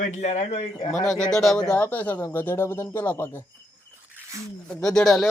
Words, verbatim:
મને ગધેડા બધા આપે છે તો ગધેડા બધા પેલા પાકે ગધેડા લે